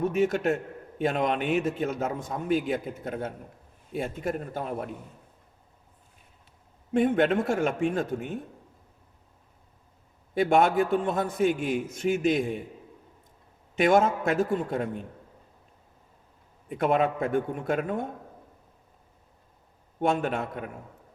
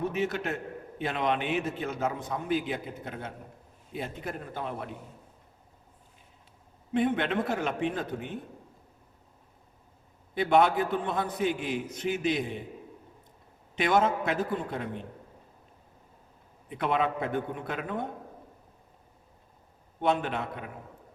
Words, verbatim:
බුදියකට යනවා නේද කියලා ධර්ම සම්වේගයක් ඇති කරගන්නවා. ඒ ඇති කරගෙන තමයි වඩින්නේ. මෙහෙම වැඩම කරලා පින්නතුනි ඒ භාග්‍යතුන් වහන්සේගේ ශ්‍රී දේහය තෙවරක් පැදකුණු කරමින් එකවරක් පැදකුණු කරනවා වන්දනා කරනවා.